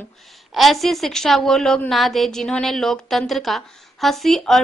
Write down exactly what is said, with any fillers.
ऐसी शिक्षा वो लोग ना दे जिन्होंने लोकतंत्र का हंसी और